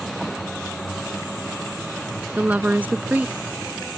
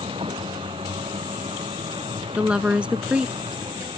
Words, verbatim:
The lover is with grief.